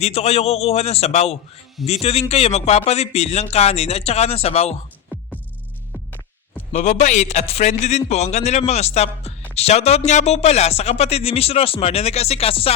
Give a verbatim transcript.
dito kayo kukuha ng sabaw. Dito rin kayo magpaparefill ng kanin at saka ng sabaw. Mababait at friendly din po ang kanilang mga staff. Shoutout nga po pala sa kapatid ni Miss Rosmar na nag-asikaso sa